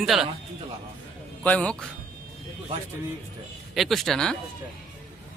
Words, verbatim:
তিনতলা কয় মুখ? একুশটা না?